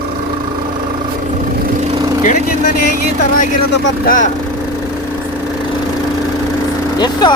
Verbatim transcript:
ಕೆಳಗಿಂದನೇ ಈ ತರ ಆಗಿರೋದು ಭತ್ತ ಎಷ್ಟು